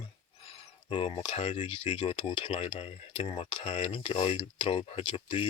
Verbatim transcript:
เออมาขายก็ก็ยอดโทรเท่าไหร่ได้จึงมาขายนั่นก็เอาตรอยบาทจะปี